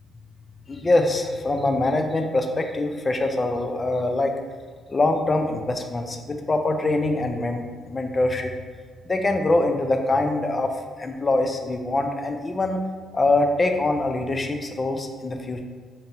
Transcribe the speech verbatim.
Yes, from a management perspective, freshers are uh, like long-term investments. With proper training and men- mentorship, they can grow into the kind of employees we want and even uh, take on a leadership roles in the future.